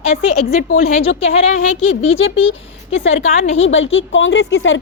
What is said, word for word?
ऐसे exit poll हैं जो कह रहे हैं कि बीजेपी की सरकार नहीं बल्कि कांग्रेस की सरकार